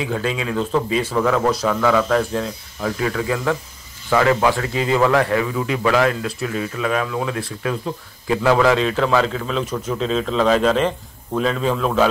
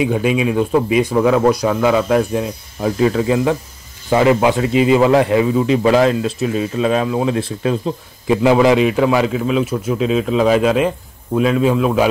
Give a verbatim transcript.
घटेंगे नहीं दोस्तों। बेस वगैरह बहुत शानदार आता है इस अल्टिवेटर के अंदर। साढ़े बासठ के वी वाला हैवी ड्यूटी बड़ा इंडस्ट्रियल रेडिएटर लगाया हम लोगों ने। देख सकते हैं दोस्तों कितना बड़ा रेडिएटर, मार्केट में लोग छोटे छोटे रेडिएटर लगाए जा रहे हैं। कूलेंट भी हम लोग डाल